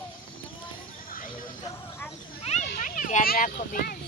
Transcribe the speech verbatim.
ધ્યાન રાખો બેન.